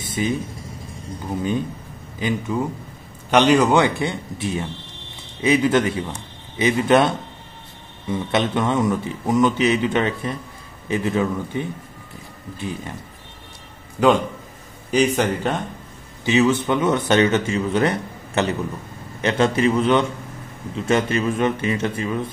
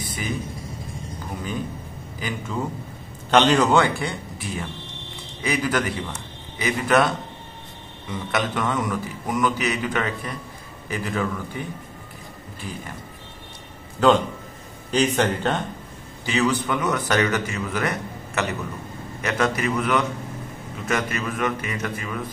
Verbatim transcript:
C ভূমি into কালি হ'ব একে ডি এম এই দুটা দেখিবা এই দুটা কালিটো নহয় উন্নতি উন্নতি এই দুটাৰ একে এই দুটাৰ উন্নতি ডি এম ডল এই চাৰিটা ত্ৰিভুজ পালো আৰু চাৰিটা ত্ৰিভুজৰে কালি পালো এটা ত্ৰিভুজৰ দুটা ত্ৰিভুজৰ তিনিটা ত্ৰিভুজৰ